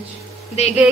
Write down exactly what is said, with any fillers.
दे गए